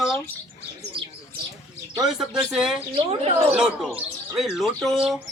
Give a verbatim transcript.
કયો શબ્દ છે લોટો? લોટો. હવે લોટો